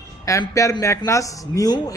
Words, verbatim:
ampere Magnus new